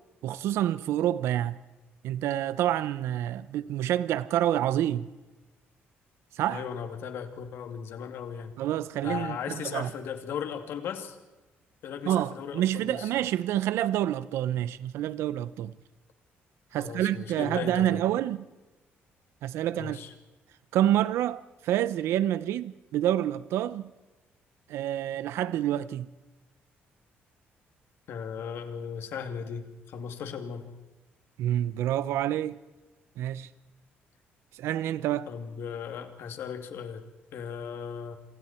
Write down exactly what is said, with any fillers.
وخصوصا في اوروبا يعني. انت طبعا آه، مشجع كروي عظيم، ايوه، صح؟ انا بتابع كوره من زمان قوي يعني. خلاص آه، خلينا عايز نتفق تسال في بقى. د- في دوري الابطال بس؟ ايه رايك نسال في اه دوري مش في الابطال ده، بس؟ ماشي، في ده نخليها في دوري الابطال، ماشي نخليها في دوري الابطال. خلاص هسألك، ماشي، ابدا هبدأ انت انا طيب. الاول. هسألك انا ماشي. الأول. كم مرة فاز ريال مدريد بدوري الابطال آه لحد دلوقتي؟ آه سهله دي، خمستاشر مره. مم، برافو عليك. ماشي، اسألني انت بقى. طب آه اسالك سؤال. آه